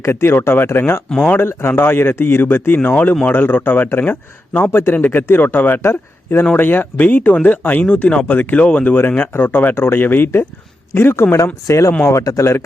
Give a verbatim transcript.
கத்தி ரொட்டவேட்டருங்க. மாடல் ரெண்டாயிரத்தி இருபத்தி நாலு மாடல் ரொட்டவேட்டருங்க. நாற்பத்தி ரெண்டு கத்தி ரொட்டவேட்டர். இதனுடைய வெயிட் வந்து ஐநூற்றி நாற்பது கிலோ வந்து வருங்க. ரொட்டவேட்டருடைய வெயிட்டு இருக்கும் இடம் சேலம் மாவட்டத்தில் இருக்குது.